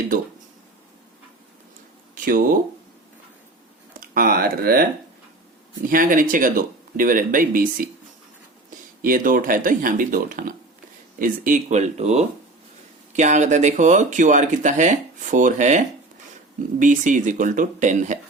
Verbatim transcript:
ಇದು Q are यहाँ का नीचे का दो डिवाइडेड बाई बी सी, ये दो उठाए तो यहाँ भी दो उठाना, इज इक्वल टू क्या आता है देखो, क्यू आर कितना है फोर है, B C is equal to ten है।